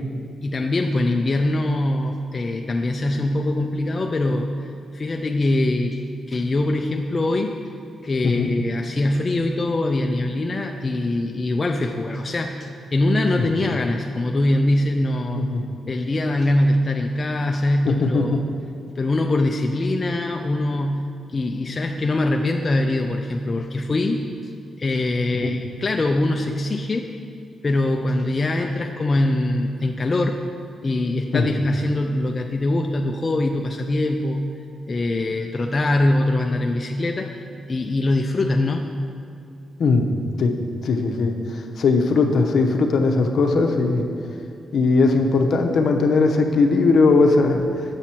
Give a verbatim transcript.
Y también, pues en invierno eh, también se hace un poco complicado, pero fíjate que, que yo, por ejemplo, hoy Ujú. eh, hacía frío y todo, había nieblina y, y igual fui a jugar. O sea, en una no tenía ganas, como tú bien dices, no, Ujú. el día dan ganas de estar en casa, esto, pero, pero uno por disciplina, uno, y, y sabes que no me arrepiento de haber ido, por ejemplo, porque fui, eh, claro, uno se exige, pero cuando ya entras como en, en calor y estás Ujú. haciendo lo que a ti te gusta, tu hobby, tu pasatiempo, eh, trotar, otro andar en bicicleta, y, y lo disfrutas, ¿no? Mm, sí, sí, sí, sí. Se disfruta, se disfrutan esas cosas y, y es importante mantener ese equilibrio o esa,